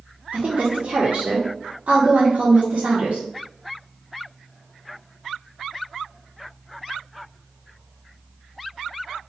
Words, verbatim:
I think that's the carriage, sir. I'll go and call Mister Sanders.